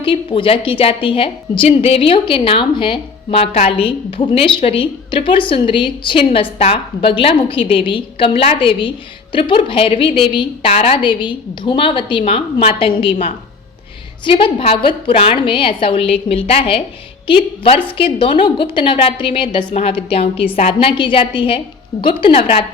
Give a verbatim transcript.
की पूजा की जाती है, जिन देवियों के नाम हैं माँ काली, भुवनेश्वरी, त्रिपुर सुंदरी, छिन्नमस्ता, बगलामुखी देवी, कमला देवी, त्रिपुर भैरवी देवी, तारा देवी, धूमावती माँ, मातंगी माँ। श्रीमद् भागवत पुराण में ऐसा उल्लेख मिलता है कि वर्ष के दोनों गुप्त नवरात्रि में दस महाविद्याओं की साधना की जाती है। गुप्त नवरात्रि